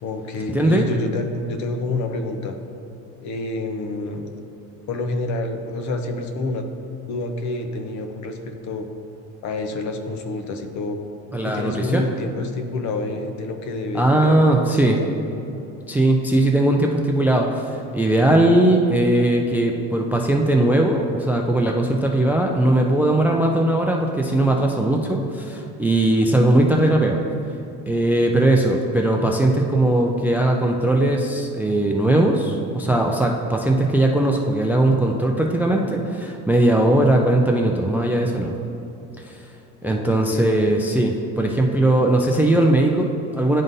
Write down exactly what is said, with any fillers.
¿Entiendes? yo, yo te- yo tengo como una pregunta. Em, por lo general, o sea, siempre es como una duda que he tenido con respecto a eso de las consultas y todo. ¿A ¿Tú la tienes como un nutrición? tiempo estipulado de, de lo que debes beber? Ah, sí. Sí, sí, sí tengo un tiempo estipulado. Ideal eh, que por paciente nuevo, o sea, como en la consulta privada, no me puedo demorar más de una hora porque si no me atraso mucho y salgo muy tarde de la pega. Eh, pero eso, pero pacientes como que haga controles eh, nuevos, o sea, o sea, pacientes que ya conozco, que le hago un control prácticamente, media hora, cuarenta minutos, más allá de eso no. Entonces, sí, por ejemplo, no sé si he ido al médico alguna